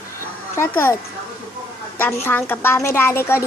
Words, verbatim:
ถ้าเกิดจำทางกลับบ้านไม่ได้เลยก็